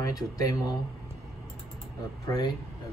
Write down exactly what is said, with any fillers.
trying to demo a play